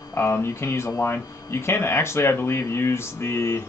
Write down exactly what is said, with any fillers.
Um, you can use a line. You can actually, I believe, use the